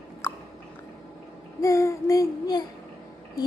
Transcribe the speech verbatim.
나는야